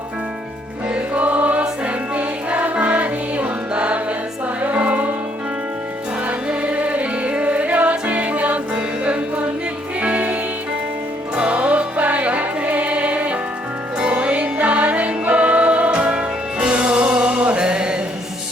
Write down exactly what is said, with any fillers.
그곳엔 비가 많이 온다면서요. 하늘이 흐려지면 붉은 꽃잎이 더욱 빨갛게 보인다는 곳.